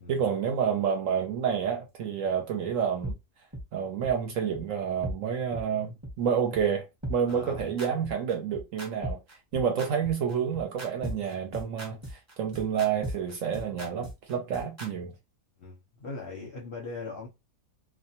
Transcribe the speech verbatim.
Chứ còn nếu mà mà mà cái này á thì à, tôi nghĩ là ờ, mấy ông xây dựng ờ, mới ờ, mới ok, mới mới có thể dám khẳng định được như thế nào. Nhưng mà tôi thấy cái xu hướng là có vẻ là nhà trong ờ, trong tương lai thì sẽ là nhà lắp lắp ráp nhiều. Ừ. Với lại in ba đê rồi ông.